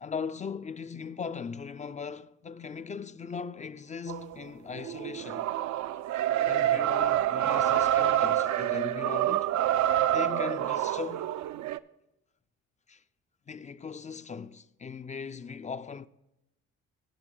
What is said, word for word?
And also, it is important to remember that chemicals do not exist in isolation. When human releases chemicals to the environment, they can disrupt the ecosystems in ways we often